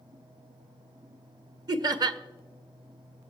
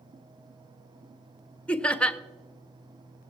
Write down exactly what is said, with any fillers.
(no speech)